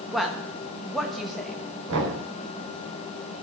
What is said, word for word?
Well, what do you say?